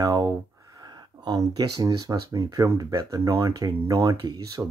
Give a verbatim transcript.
Now, I'm guessing this must have been filmed about the nineteen nineties or